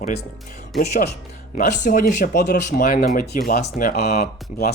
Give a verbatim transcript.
корисно. Ну що ж, наша сьогоднішня подорож має на меті, власне, а, власне